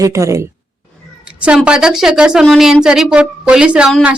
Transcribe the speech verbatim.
ठरेल. संपादक शेखर सोनवणे यांचा रिपोर्ट, पोलीस राऊंड नाशिक.